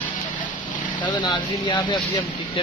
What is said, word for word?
तब नाज़रीन यहाँ पे अभी हम